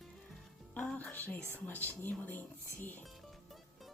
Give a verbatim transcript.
Ах же й смачні млинці!